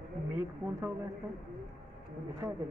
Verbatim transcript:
Make कौन सा होगा इसका?